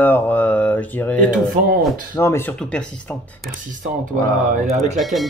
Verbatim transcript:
Euh, je dirais étouffante. Euh, non, mais surtout persistante. Persistante, voilà. voilà et avec la qualité.